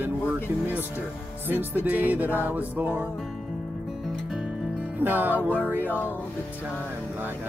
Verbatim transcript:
Been working, mister, since the day that I was born. Now I worry all the time like